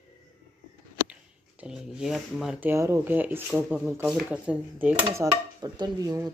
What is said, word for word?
चलो ये अब हमारा तैयार हो गया। इसको अब हमें कवर करते हैं। देखें साथ बर्तन भी यूँ